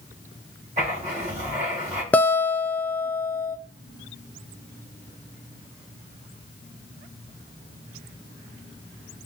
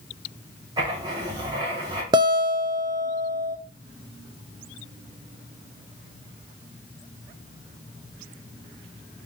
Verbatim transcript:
(no speech)